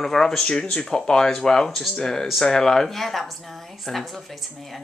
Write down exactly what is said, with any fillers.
One of our other students who popped by as well, just to say hello. Yeah, that was nice. And that was lovely to meet her.